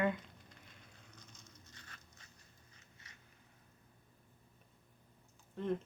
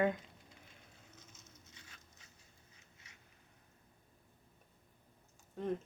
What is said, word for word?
อืม